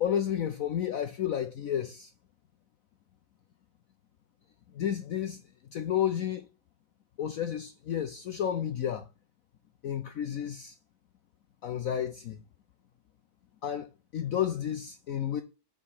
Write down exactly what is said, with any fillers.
Honestly, speaking, for me, I feel like yes, this this technology, or should I say, yes, social media increases anxiety, and it does this in ways.